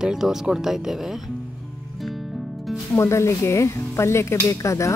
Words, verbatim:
ಅಂತೇಳಿ ತೋರಿಸ್ಕೊಡ್ತಾ ಇದ್ದೇವೆ. ಮೊದಲಿಗೆ ಪಲ್ಯಕ್ಕೆ ಬೇಕಾದ